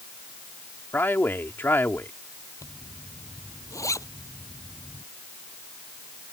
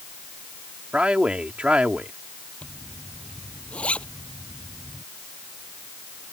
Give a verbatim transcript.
Dry away, dry away.